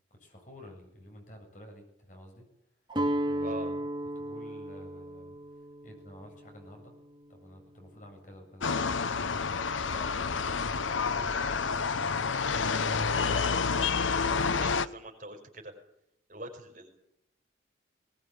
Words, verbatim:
كنتش فخور اليوم انتهى بالطريقه دي، انت فاهم قصدي؟ اه كنت بقول آه، ايه ده، انا ما عملتش حاجه النهارده، طب انا كنت المفروض اعمل كذا وكذا. زي ما انت قلت كده، الوقت ال-